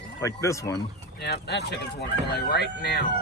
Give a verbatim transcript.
like this one. Yeah, that chicken's wanting to lay right now.